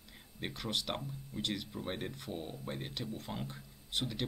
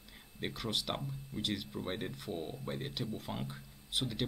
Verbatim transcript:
the cross tab, which is provided for by the table func. So the table